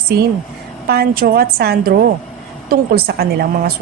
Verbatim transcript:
scene, Pancho at Sandro, tungkol sa kanilang mga